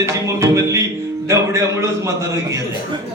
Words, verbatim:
Mummy म्हणली डबड्यामुळेच म्हातारा गेला.